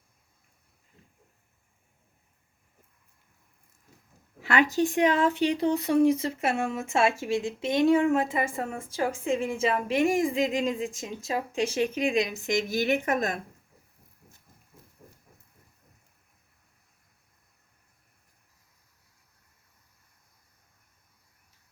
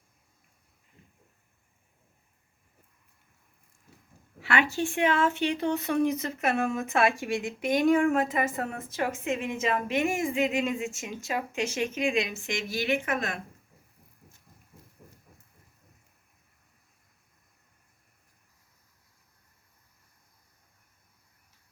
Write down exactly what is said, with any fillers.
Herkese afiyet olsun. YouTube kanalımı takip edip beğeni yorum atarsanız çok sevineceğim. Beni izlediğiniz için çok teşekkür ederim. Sevgiyle kalın.